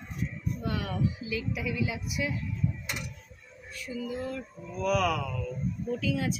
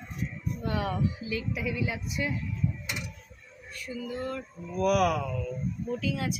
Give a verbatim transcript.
Wow, লেকটা heavy লাগছে, সুন্দর। ওয়াও, বোটিং আছে।